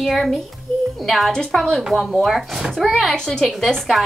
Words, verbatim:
here, maybe, nah, just probably one more. So we're gonna actually take this guy